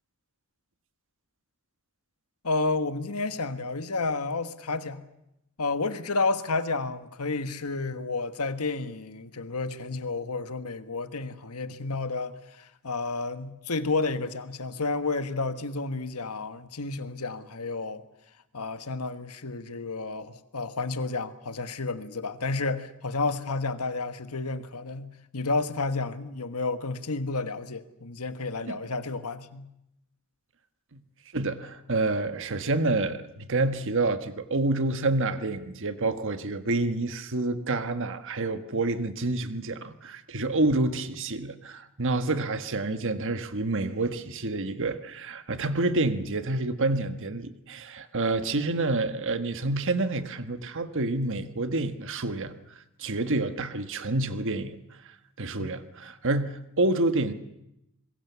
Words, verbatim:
呃，我们今天想聊一下奥斯卡奖。呃，我只知道奥斯卡奖可以是我在电影整个全球或者说美国电影行业听到的，呃，最多的一个奖项。虽然我也知道金棕榈奖、金熊奖，还有啊、相当于是这个呃环球奖，好像是个名字吧。但是好像奥斯卡奖大家是最认可的。你对奥斯卡奖有没有更进一步的了解？我们今天可以来聊一下这个话题。是的，呃，首先呢，你刚才提到这个欧洲三大电影节，包括这个威尼斯、戛纳，还有柏林的金熊奖，这是欧洲体系的。那奥斯卡显而易见，它是属于美国体系的一个，呃，它不是电影节，它是一个颁奖典礼。呃，其实呢，呃，你从片单可以看出，它对于美国电影的数量绝对要大于全球电影的数量，而欧洲电影。